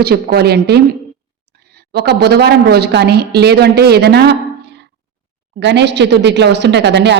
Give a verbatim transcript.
చెప్పుకోవాలి అంటే ఒక బుధవారం రోజు కానీ లేదు అంటే ఏదైనా గణేష్ చతుర్థి ఇట్లా వస్తుంటాయి కదండి,